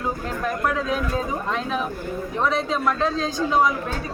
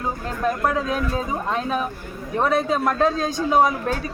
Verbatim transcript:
మేము భయపడేది ఏం లేదు. ఆయన ఎవరైతే మర్డర్ చేసిందో వాళ్ళు బయటికి